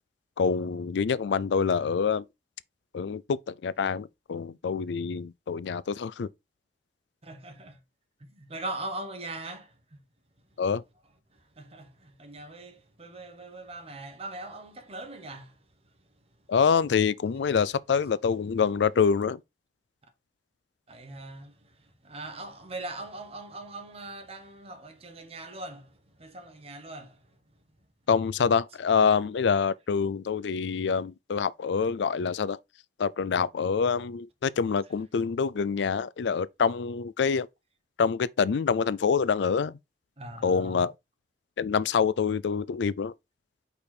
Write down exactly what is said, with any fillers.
Còn duy nhất ông anh tôi là ở ở Túc Tận Nha Trang đó. Còn tôi thì tôi nhà tôi thôi. Là con ông ông ở nhà hả? Ở Ở nhà với với với với, với ba mẹ, ba mẹ ông, ông chắc lớn rồi nhỉ? ờ thì cũng mới là sắp tới là tôi cũng gần ra trường đó. Vậy à, à ông vậy là ông ông ông ông ông à, đang học ở trường ở nhà luôn, rồi xong ở nhà luôn. Không sao ta, ờ, mấy là trường tôi thì ờ, tôi học ở gọi là sao ta, tập trường đại học ở um, nói chung là cũng tương đối gần nhà, ý là ở trong cái trong cái tỉnh, trong cái thành phố tôi đang ở. Còn À, ờ, năm sau tôi tôi tốt nghiệp nữa.